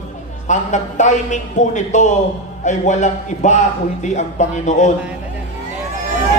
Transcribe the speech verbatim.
Ang nag-timing po nito ay walang iba kung hindi ang Panginoon.